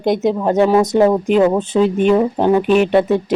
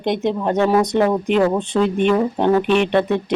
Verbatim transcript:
তরকারিতে ভাজা মশলা অতি অবশ্যই দিও, কেন কি এটাতে